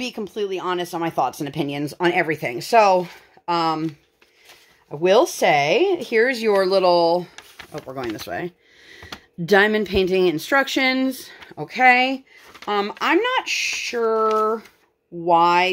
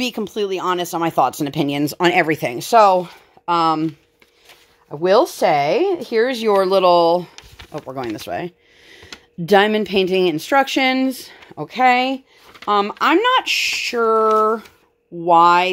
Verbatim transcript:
be completely honest on my thoughts and opinions on everything. So, um, I will say, here's your little, oh, we're going this way, diamond painting instructions. Okay. Um, I'm not sure why